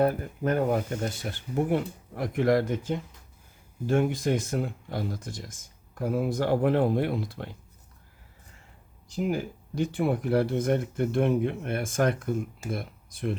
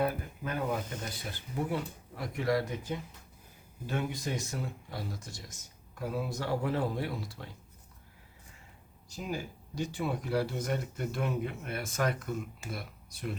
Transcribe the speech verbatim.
Merhaba arkadaşlar. Bugün akülerdeki döngü sayısını anlatacağız. Kanalımıza abone olmayı unutmayın. Şimdi lityum akülerde özellikle döngü veya cycle'da söylüyorum.